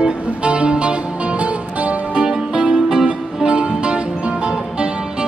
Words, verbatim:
(no speech)